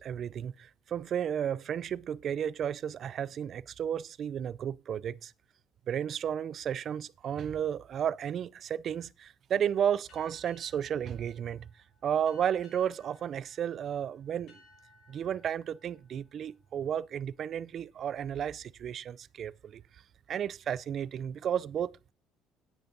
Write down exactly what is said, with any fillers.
everything from fri- uh, friendship to career choices. I have seen extroverts thrive in a group projects, brainstorming sessions on uh, or any settings that involves constant social engagement, uh, while introverts often excel uh, when given time to think deeply or work independently or analyze situations carefully. And it's fascinating because both